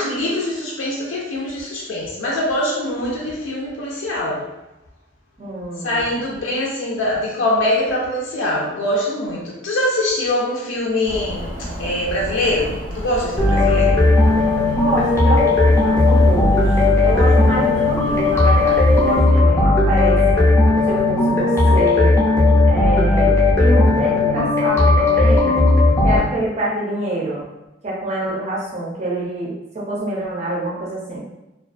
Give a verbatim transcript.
livros de suspense do que filmes de suspense, mas eu gosto muito de filme policial. Hum. Saindo bem assim da, de comédia para policial, gosto muito. Tu já assistiu algum filme é, brasileiro? Tu gosta de filme brasileiro? Que é com Leandro Hassum, que ele, se eu fosse milionário, alguma coisa assim.